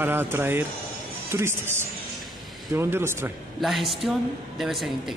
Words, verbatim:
para atraer turistas. ¿De dónde los trae? La gestión debe ser integrada.